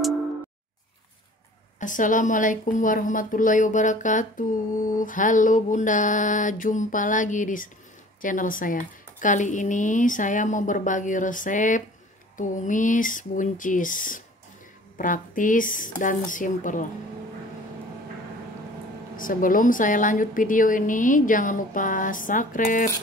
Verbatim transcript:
Assalamualaikum warahmatullahi wabarakatuh. Halo Bunda, jumpa lagi di channel saya. Kali ini saya mau berbagi resep tumis buncis, praktis dan simple. Sebelum saya lanjut video ini, jangan lupa subscribe,